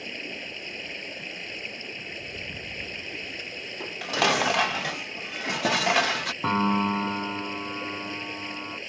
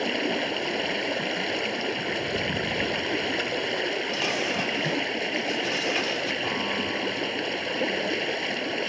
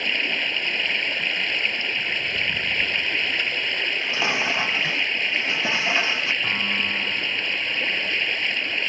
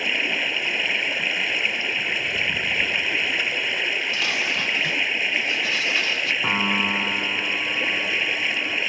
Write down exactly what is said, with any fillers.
(no speech)